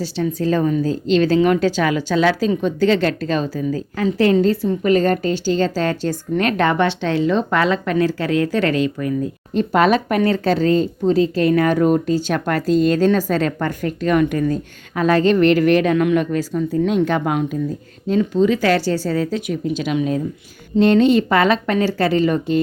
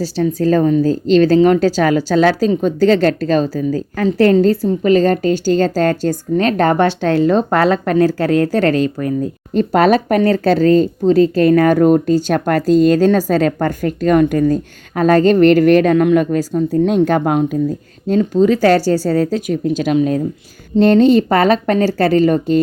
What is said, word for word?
కన్సిస్టెన్సీలో ఉంది. ఈ విధంగా ఉంటే చాలు, చల్లారితే ఇంకొద్దిగా గట్టిగా అవుతుంది. అంతే అండి, సింపుల్గా టేస్టీగా తయారు చేసుకునే డాబా స్టైల్లో పాలక్ పన్నీర్ కర్రీ అయితే రెడీ అయిపోయింది. ఈ పాలక్ పన్నీర్ కర్రీ పూరీకైనా రోటీ చపాతీ ఏదైనా సరే పర్ఫెక్ట్గా ఉంటుంది. అలాగే వేడి వేడి అన్నంలోకి వేసుకొని తిన్నా ఇంకా బాగుంటుంది. నేను పూరీ తయారు చేసేదైతే చూపించడం లేదు. నేను ఈ పాలక్ పన్నీర్ కర్రీలోకి